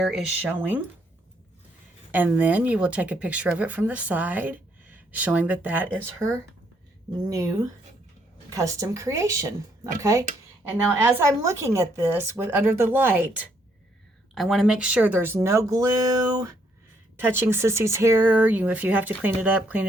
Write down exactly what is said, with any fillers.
is showing. And then you will take a picture of it from the side, showing that that is her new custom creation, okay? And now as I'm looking at this with under the light, I want to make sure there's no glue touching Sissy's hair. You, if you have to clean it up, clean it